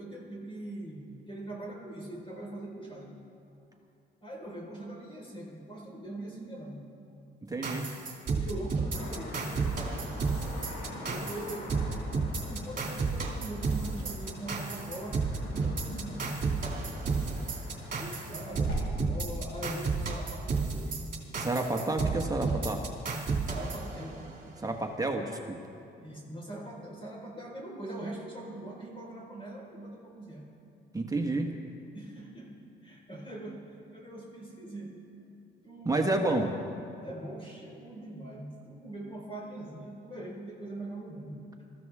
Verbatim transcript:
Eu tenho que, que ele trabalha com isso, ele trabalha fazendo puxada. Aí, meu velho, puxada minha é sempre, quase todo dia, não ia sempre não. Entendi. Sarapatel? O que é Sarapatel? Sarapatel, desculpa. Isso, não Sarapatel. Sarapatel é a mesma coisa, o resto só que bota e coloca na panela e manda pra cozinhar. Entendi. É um negócio bem esquisito. Mas é bom. É bom, é bom demais. Tu comer com uma farinhazinha, tem coisa melhor do mundo.